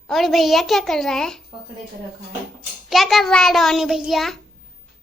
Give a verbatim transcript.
और भैया क्या कर रहा है? पकड़े कर रखा है। क्या कर रहा है डॉनी भैया?